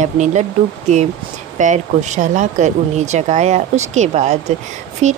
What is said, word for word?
अपने लड्डू के पैर को सहलाकर उन्हें जगाया। उसके बाद फिर